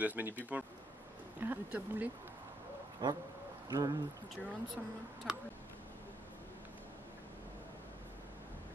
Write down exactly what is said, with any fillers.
There's many people. Uh-huh. Le taboulé. Huh? Um, Do you want some taboulé?